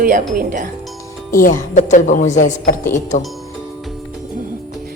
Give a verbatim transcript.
Ya Bu Indah. Iya, betul Bu Muzail, seperti itu.